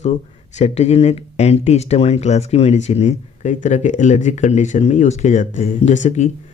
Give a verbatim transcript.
तो सेट्रेजिन एक anti histamine class की मेडिसिन है। कई तरह के एलर्जिक कंडीशन में यूज़ किए जाते हैं, जैसे कि